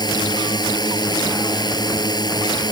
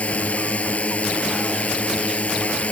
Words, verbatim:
(no speech)